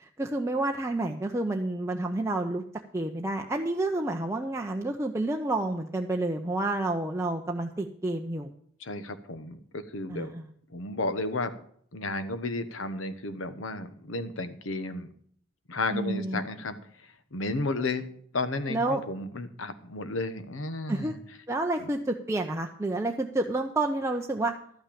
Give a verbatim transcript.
ก็คือไม่ว่าทางไหน ก็คือมัน มันทำให้เราลุกจากเกมไม่ได้ อันนี้ก็คือหมายความว่างาน ก็คือเป็นเรื่องรองเหมือนกันไปเลย เพราะว่าเรา เรากำลังติดเกมอยู่ ใช่ครับผม ก็คืออแบบา ผมบอกเลยว่างานก็ไม่ได้ทำเลย คือแบบว่าเล่นแต่เกม ผ้าอืก็ไม่ได้ซักม นะครับ เหม็นหมดเลย ตอนนั้นในแล้ว ห้องผมมันอับหมดเลย อา แล้วอะไรคือจุดเปลี่ยนอะคะ? หรืออะไรคือจุดเริ่มต้นที่เรารู้สึกว่า